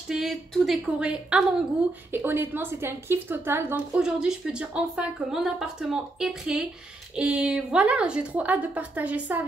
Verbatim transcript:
tout décoré à mon goût et honnêtement c'était un kiff total. Donc aujourd'hui je peux dire enfin que mon appartement est prêt et voilà, j'ai trop hâte de partager ça avec